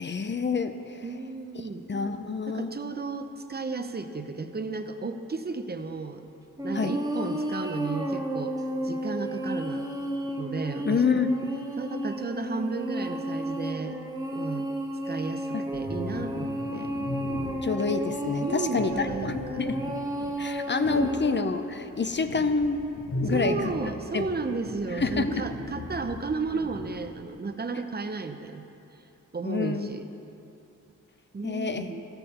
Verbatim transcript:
えうえ、いいーん。なんかちなょうど使いやすいっていうか、逆になんか大きすぎても、うなんかいっぽん使うのに結構時間がかかるなので、ー私。ん。そう、だからちょうど半分ぐらいのサイズで、まあ、使いやすくていいなと思って。ちょうどいいですね。確かに台湾ね、あんな大きいのいっしゅうかんぐらいかかそう、そうなって、んですよ。そのか買ったら他のものもね、あのなかなか買えないみたいな。う重いし。ん。うん。えー